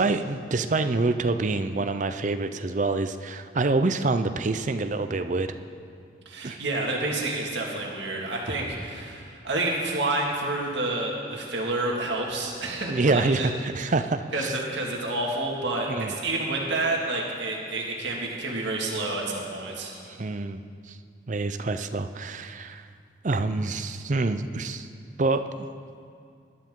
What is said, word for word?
Despite, despite Naruto being one of my favorites as well, is I always found the pacing a little bit weird. Yeah, the pacing is definitely weird. I think I think flying through the, the filler helps. Yeah, yeah. Because it's awful, but mm. it's, even with that, like it, it, it can be it can be very slow at some points. Mm. It is quite slow. Um, hmm. But